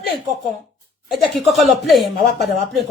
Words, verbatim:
play kankan ẹ jẹ́ kí kọ́kọ́ lọ play yẹn máa wá padà wá play